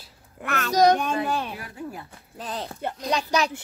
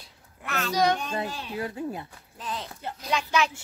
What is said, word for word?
Gördün ya. Lek lek.